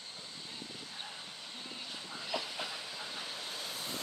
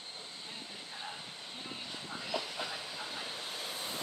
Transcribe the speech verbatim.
(no speech)